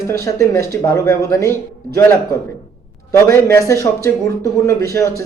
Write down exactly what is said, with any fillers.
আফগানিস্তানের সাথে ম্যাচটি ভালো ব্যবধানেই জয়লাভ করবে। তবে ম্যাচের সবচেয়ে গুরুত্বপূর্ণ বিষয় হচ্ছে